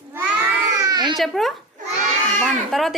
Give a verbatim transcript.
ఏం చెప్పు వన్ తర్వాత